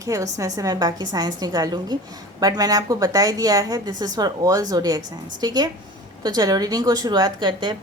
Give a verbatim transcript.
है उसमें से मैं बाकी साइंस निकालूंगी, बट मैंने आपको बता ही दिया है this is for all zodiac science. ठीक है, तो चलो रीडिंग को शुरुआत करते हैं।